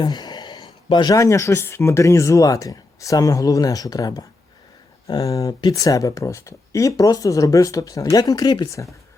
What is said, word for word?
бажання щось модернізувати. Саме головне, що треба. Під себе просто. І просто зробив сто п'ятдесят. Як він кріпиться?